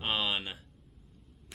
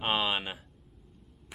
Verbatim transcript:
on